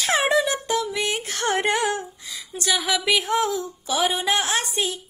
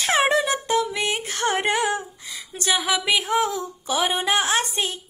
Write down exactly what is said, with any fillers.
छाड़ो न तमे घर जहाँ भी हो कोरोना आसी